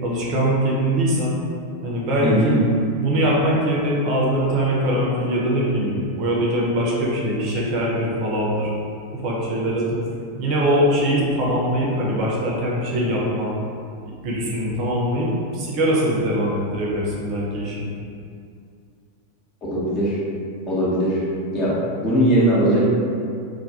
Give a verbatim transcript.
alışkanlık edindiysen hani Hı belki hı. bunu yapmak yerine ağzına bir tane karanfil ya da ne bileyim oyalayacak başka bir şey, şekerdir falandır. Ufak şeyler atıp yine o şeyi tamamlayıp hani başlarken bir şey yapma güdüsünü tamamlayıp sigarasız devam ettirebilirsin belki işini. Olabilir. Olabilir. Ya bunun yerini alacak